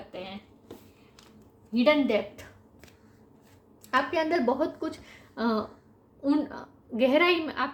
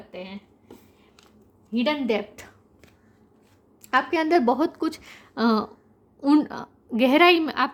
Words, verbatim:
सकते हैं। Hidden depth, आपके अंदर बहुत कुछ उन गहराई में आप